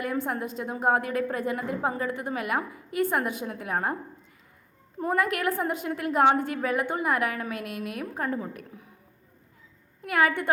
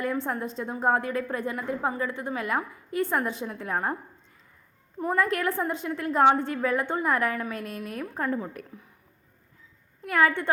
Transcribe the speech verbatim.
ാലയം സന്ദർശിച്ചതും ഗാന്ധിയുടെ പ്രചരണത്തിൽ പങ്കെടുത്തതുമെല്ലാം ഈ സന്ദർശനത്തിലാണ്. മൂന്നാം കേരള സന്ദർശനത്തിൽ ഗാന്ധിജി വെള്ളത്തോൾ നാരായണ മേനോനെയും കണ്ടുമുട്ടി. ഇനി ആയിരത്തി